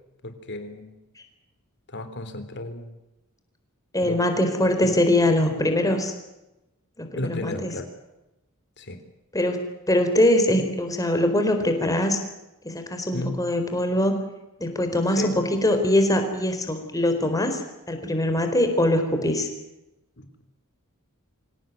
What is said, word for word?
porque está más concentrado. El mate fuerte sería los primeros, los primeros Los primeros, claro. mates. Sí. Pero, pero ustedes, eh, o sea, lo- vos lo preparás, le sacás un poco ¿Mm? de polvo, después tomás un Sí. poquito y, esa, y eso, ¿lo tomás al primer mate o lo escupís?